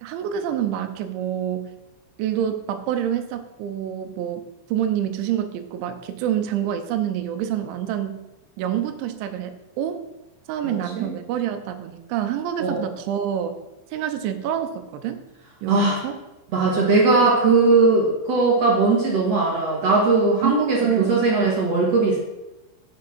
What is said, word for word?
한국에서는 막 이렇게 뭐 일도 맞벌이로 했었고 뭐 부모님이 주신 것도 있고 막 이렇게 좀 잔고가 있었는데 여기서는 완전 영부터 시작을 했고 처음엔 남편 그렇지. 외벌이였다 보니까 한국에서보다 어. 더 생활 수준이 떨어졌었거든. 아, 여기 와서. 맞아. 내가 그거가 뭔지 너무 알아. 나도 한국에서 교사 어, 생활해서 월급이